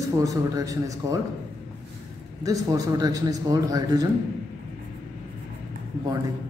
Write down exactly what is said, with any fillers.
This force of attraction is called this force of attraction is called hydrogen bonding.